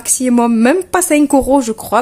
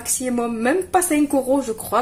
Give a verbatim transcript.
maximum, même pas cinq euros je crois.